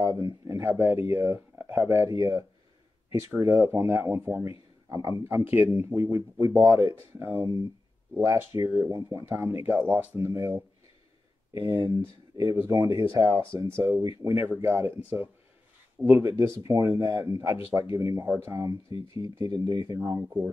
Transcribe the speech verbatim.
and, and how bad he uh how bad he uh he screwed up on that one for me. I'm I'm, I'm kidding. We we we bought it um last year at one point in time, and it got lost in the mail, and it was going to his house, and so we we never got it, and so a little bit disappointed in that, and I just like giving him a hard time. He he, he didn't do anything wrong, of course.